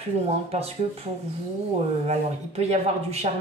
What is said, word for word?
plus loin parce que pour vous, euh, alors il peut y avoir du charme